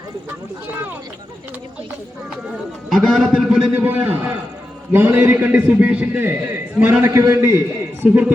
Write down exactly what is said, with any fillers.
അകാലത്തിൽ പൊലിഞ്ഞുപോയ വാളേരിക്കണ്ടി സുബീഷിന്റെ സ്മരണയ്ക്ക് വേണ്ടി സുഹൃത്ത്